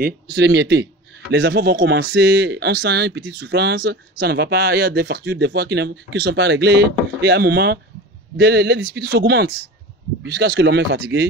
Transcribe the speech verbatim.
se l'émietter. Les enfants vont commencer, on sent une petite souffrance, ça ne va pas, il y a des factures des fois qui ne sont pas réglées, et à un moment, les, les disputes s'augmentent, jusqu'à ce que l'homme est fatigué,